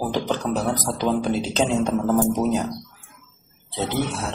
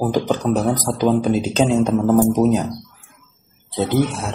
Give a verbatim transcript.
untuk perkembangan satuan pendidikan yang teman-teman punya. Jadi